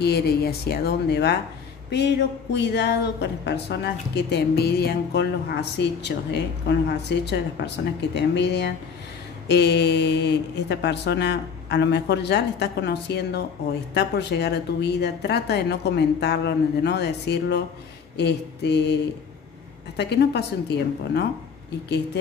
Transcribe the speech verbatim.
quiere y hacia dónde va, pero cuidado con las personas que te envidian, con los acechos, ¿eh? con los acechos de las personas que te envidian. Eh, esta persona a lo mejor ya la estás conociendo o está por llegar a tu vida. Trata de no comentarlo, de no decirlo, este, hasta que no pase un tiempo, ¿no? Y que esté